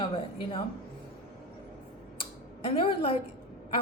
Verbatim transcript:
of it, you know. And there was like, I